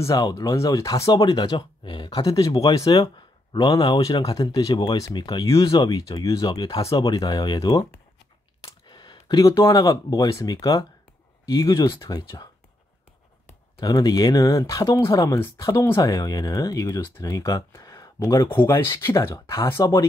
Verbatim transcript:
runs out, runs out 다 써버리다죠. 예, 같은 뜻이 뭐가 있어요? run out이랑 같은 뜻이 뭐가 있습니까? use up이 있죠. use up 다 써버리다요. 얘도. 그리고 또 하나가 뭐가 있습니까? exhaust가 있죠. 자, 그런데 얘는 타동사라면 타동사예요. 얘는 exhaust는. 그러니까 뭔가를 고갈시키다죠. 다 써버리